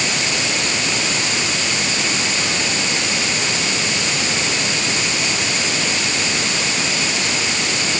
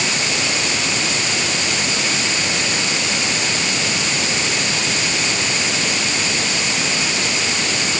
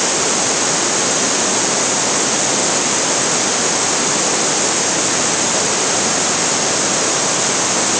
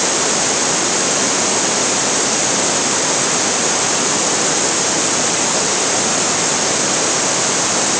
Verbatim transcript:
(no speech)